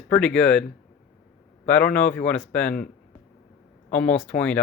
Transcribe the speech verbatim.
It's pretty good, but I don't know if you want to spend almost twenty dollars